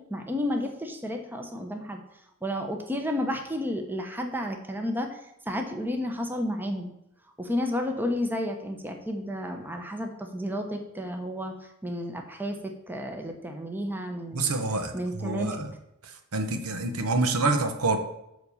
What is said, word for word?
مع اني ما جبتش سيرتها اصلا قدام حد. ولو وكتير لما بحكي لحد على الكلام ده ساعات يقولوا لي ان حصل معاهم، وفي ناس برضو تقول لي زيك انت اكيد على حسب تفضيلاتك، هو من ابحاثك اللي بتعمليها، من بصي هو من هو كلامك. انت انت ما هو مش لدرجه افكار،